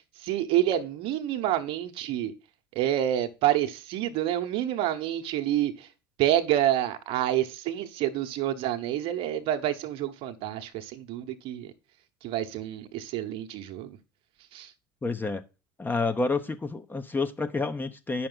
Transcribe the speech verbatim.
Se ele é minimamente é, parecido, né? Minimamente ele pega a essência do Senhor dos Anéis, ele é- vai, vai ser um jogo fantástico. É sem dúvida que, que vai ser um excelente jogo. Pois é. Ah, agora eu fico ansioso para que realmente tenha